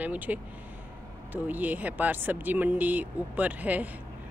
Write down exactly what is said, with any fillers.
मुझे तो ये है पार सब्जी मंडी ऊपर है